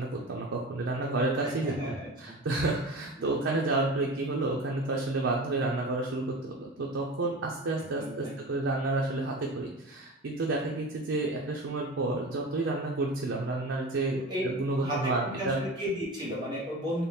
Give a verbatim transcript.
করতাম না কখনোই। রান্না ঘরের কাছেই থাকতাম। তো তো ওখানে যাওয়ার পরে কি হলো, ওখানে তো আসলে বাধ্য হয়ে রান্না করা শুরু করতে হলো। তো তখন আস্তে, আস্তে, আস্তে, আস্তে করে রান্নার আসলে হাতেখড়ি। কিন্তু দেখা গেছে যে একটা সময়ের পর যতই রান্না করছিলাম, রান্নার যে তো এই একটা গুণগত মান হাতেখড়িটা এটা আসলে কে দিচ্ছিল? মানে ও বন্ধু